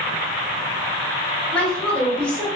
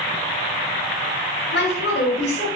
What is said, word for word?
My father will be so